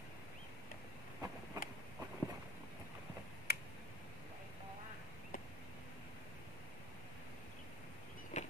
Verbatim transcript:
(no speech)